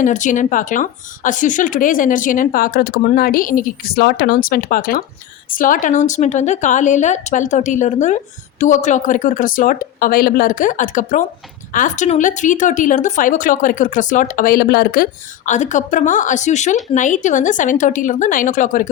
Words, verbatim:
Energy என்னென்னு பார்க்கலாம். As usual today's energy என்னென்னு பார்க்குறதுக்கு முன்னாடி இன்றைக்கி ஸ்லாட் அனௌன்ஸ்மெண்ட் பார்க்கலாம். ஸ்லாட் அனௌன்ஸ்மெண்ட் வந்து காலையில் டுவெல் தேர்ட்டிலேருந்து டூ ஓ கிளாக் வரைக்கும் இருக்கிற ஸ்லாட் அவைலபிளாக இருக்குது. அதுக்கப்புறம் ஆஃப்டர்நூனில் த்ரீ தேர்ட்டிலேருந்து ஃபைவ் ஓ கிளாக் வரைக்கும் இருக்கிற ஸ்லாட் அவைலபிளாக இருக்குது. அதுக்கப்புறமா அஸ் யூஷுவல் நைட்டு வந்து செவன் தேர்ட்டிலேருந்து நைன் ஓ கிளாக் வரைக்கும்